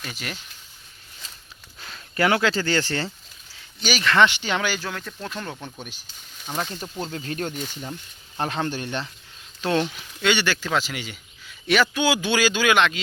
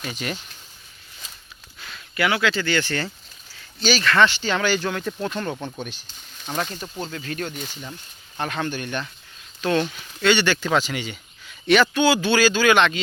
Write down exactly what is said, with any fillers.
এই যে কেন কেটে দিয়েছি, এই ঘাসটি আমরা এই জমিতে প্রথম রোপণ করেছি। আমরা কিন্তু পূর্বে ভিডিও দিয়েছিলাম আলহামদুলিল্লাহ। তো এই যে দেখতে পাচ্ছেন, এই যে এত দূরে দূরে লাগিয়ে